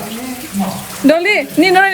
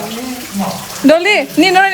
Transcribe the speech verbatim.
Dolly, ni no